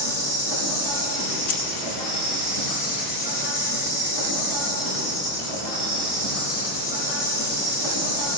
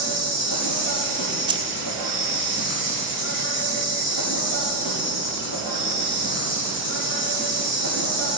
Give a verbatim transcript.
(no speech)